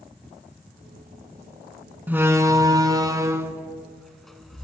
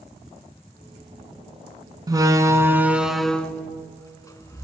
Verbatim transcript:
(no speech)